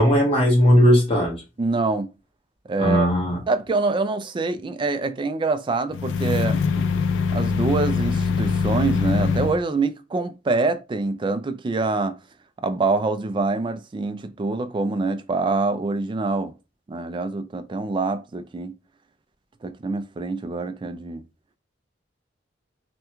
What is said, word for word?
Não é mais uma universidade. Não. É, ah. Sabe que eu não, eu não sei, é, é que é engraçado porque as duas instituições, né, até hoje elas meio que competem, tanto que a, a Bauhaus de Weimar se intitula como, né, tipo, a original. Né? Aliás, eu tenho até um lápis aqui, que tá aqui na minha frente agora, que é de...